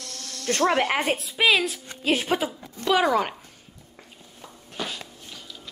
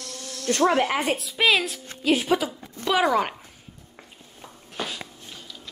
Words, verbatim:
Just rub it. As it spins, you just put the butter on it.